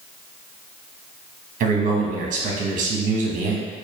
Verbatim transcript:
Every moment we are expected to receive news of the end.